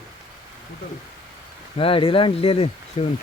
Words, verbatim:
गाडीला आणलेलं शिवून